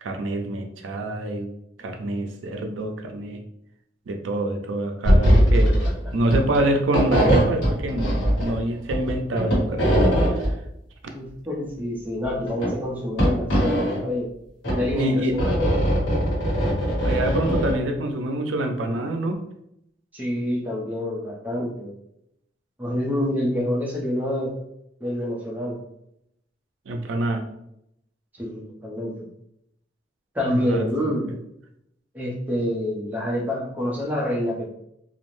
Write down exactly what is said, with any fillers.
carne desmechada, y carne de cerdo, carne de todo, de todo. Acá algo que no se puede hacer con nadie, pues porque no, no se ha inventado, yo creo. Sí, sí, no, aquí también se consume demasiado eso de, de Y, y alimentación. allá de pronto también se consume mucho la empanada, ¿no? Sí, también, bastante. Pues es un- el mejor desayuno del venezolano. Empanada. Sí, totalmente. Ah, También, mm, súper. este, las arepas, ¿conoces la reina Pepa?